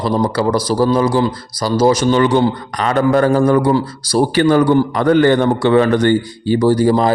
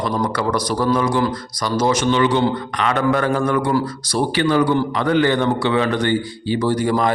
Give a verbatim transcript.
നമുക്കവിടെ സുഖം നൽകും, സന്തോഷം നൽകും, ആഡംബരങ്ങൾ നൽകും, സൗഖ്യം നൽകും. അതല്ലേ നമുക്ക് വേണ്ടത്? ഈ ഭൗതികമായ